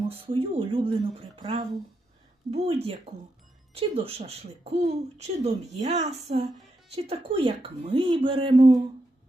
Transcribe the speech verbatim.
Свою улюблену приправу, будь-яку, чи до шашлику, чи до м'яса, чи таку, як ми беремо.